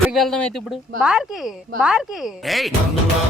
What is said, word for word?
వెళ్దాం అయితే ఇప్పుడు బార్కి బార్కి